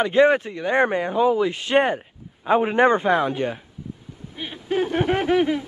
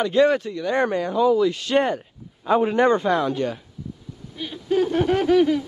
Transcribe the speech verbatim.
Gotta give it to you there, man. Holy shit. I would have never found you.